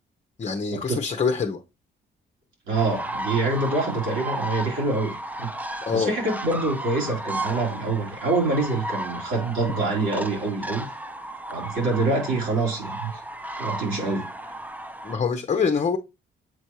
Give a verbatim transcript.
يعني قسم وبتت... الشكاوي حلوه. اه دي اجدد واحده تقريبا، هي دي حلوه قوي. بس في اه. حاجات برضو كويسه كان عملها في الاول، اول ما نزل كان خد ضجه عاليه قوي قوي قوي. بعد كده دلوقتي خلاص يعني، دلوقتي مش قوي. ما هو مش قوي لان هو